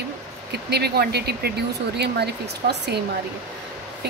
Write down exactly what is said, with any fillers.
कितनी भी quantity produce हो रही है हमारी फिक्स्ड कॉस्ट सेम आ रही है।